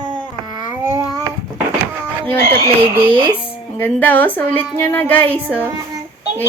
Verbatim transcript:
You want to play this? Ang ganda oh. Sulit niya na guys. Oh.